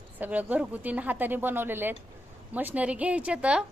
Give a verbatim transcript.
सगळं घरगुती हाताने बनवलेले आहेत. मशिनरी घ्यायचे तर